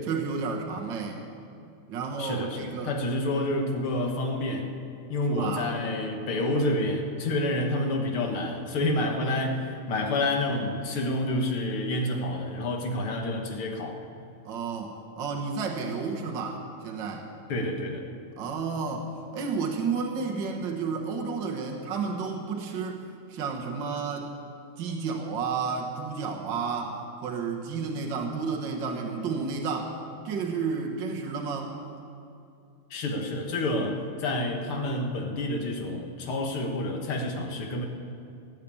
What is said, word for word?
就是有点长哎。然后是的，是的，他这个只是说就是图个方便，因为我啊，在北欧这边，这边的人他们都比较懒，所以买回来买回来那种翅中就是腌制好的，然后进烤箱就能直接烤。哦哦，你在北欧是吧？现在？对的，对的。哦，哎，我听说那边的就是欧洲的人，他们都不吃像什么鸡脚啊、猪脚啊，或者是鸡的内脏、猪的内脏这种动物内脏，这个是真实的吗？是的，是的，这个在他们本地的这种超市或者菜市场是根本